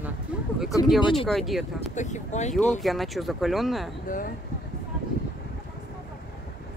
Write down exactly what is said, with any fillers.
Ну, ой, как девочка одета. Елки, она что, закаленная? Да.